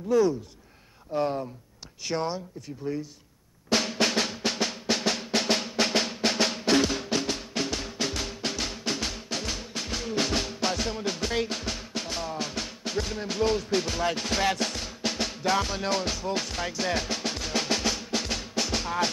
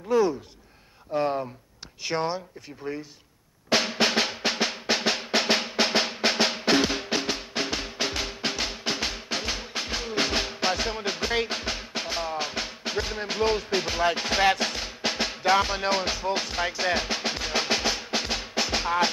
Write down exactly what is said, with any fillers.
Blues. Um, Sean, if you please. By some of the great uh, rhythm and blues people like Fats Domino and folks like that. You know? I